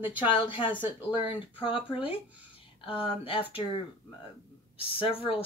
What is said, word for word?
The child hasn't learned properly um, after uh, several